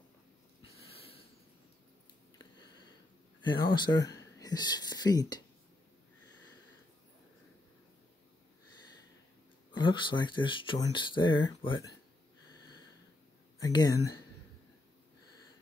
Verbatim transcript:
And also his feet. Looks like there's joints there, but again,